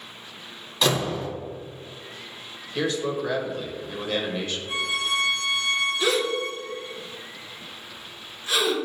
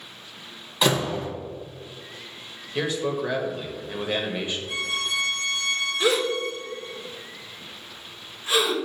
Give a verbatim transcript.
Here spoke rapidly and with animation.